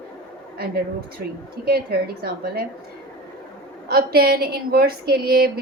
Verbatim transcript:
Under root three. ठीक है, third example है। अब टेन इनवर्स के लिए